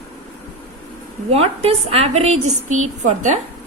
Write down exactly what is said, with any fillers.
What is average speed for the